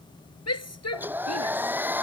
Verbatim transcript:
Mister Venus.